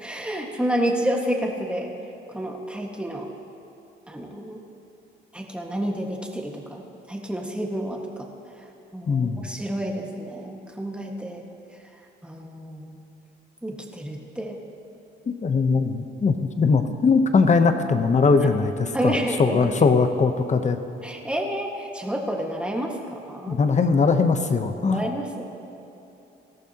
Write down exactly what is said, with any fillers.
そんな日常生活でこの大気のあの大気は何でできてるとか、大気の成分はとか、うん、面白いですね。考えてあの生きてるって。でも考えなくても習うじゃないですか、小学、小学校とかで。えー、小学校で習いますか？習い、習いますよ。習います。